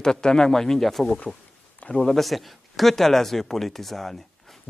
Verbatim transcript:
Tettem meg, majd mindjárt fogok róla beszélni. Kötelező politizálni.